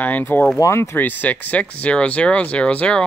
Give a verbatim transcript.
nine four one, three six six, zero zero zero zero.